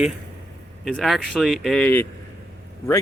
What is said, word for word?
is actually a